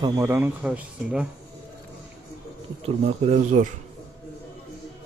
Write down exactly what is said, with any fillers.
Kameranın karşısında tutturmak biraz zor.